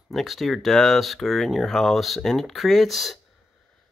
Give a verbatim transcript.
next to your desk or in your house, and it creates